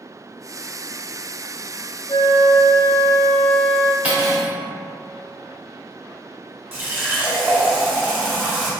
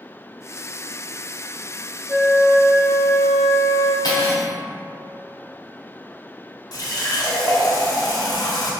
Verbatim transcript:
(no speech)